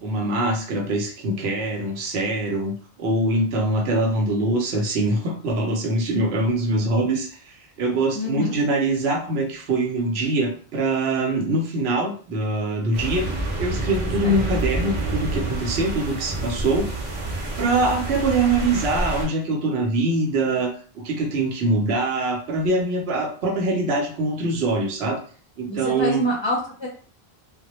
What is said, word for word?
Uma máscara pra skincare, um sérum, ou então até lavando louça, assim, lavar louça é um estilo é um dos meus hobbies. Eu gosto muito de Uhum. analisar como é que foi o meu dia pra, no final da do dia, eu escrevo tudo num Certo. caderno, tudo o que aconteceu, tudo o que se passou, pra até poder analisar onde é que eu tô na vida, o que que eu tenho que mudar, pra ver a minha a própria realidade com outros olhos, sabe. Você faz Então uma auto